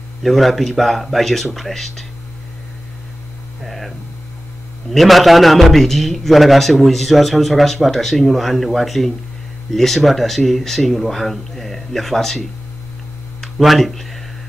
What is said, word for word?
le morapedi ba ba Jesu Christ le matana a mabedi jwala ka se bontshitswe a tshwantsho ka sebata se nyolohang le watleng le sebata se se nyolohang lefatshe. Jwale